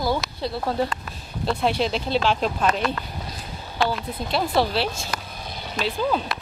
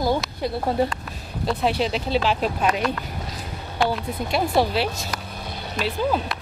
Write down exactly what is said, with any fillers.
Falou, chegou quando eu, eu saí, cheguei daquele bar que eu parei. A homem disse assim, quer um sorvete? Mesmo homem.